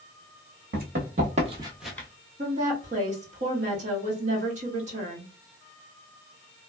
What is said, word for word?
From that place poor Metta was never to return.